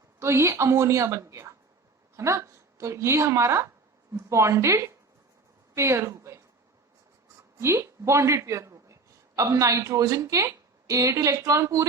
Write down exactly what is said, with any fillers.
तो ये अमोनिया बन गया, है ना। तो ये हमारा बॉन्डेड पेयर हो गए, ये बॉन्डेड पेयर हो गए। अब नाइट्रोजन के एट इलेक्ट्रॉन पूरे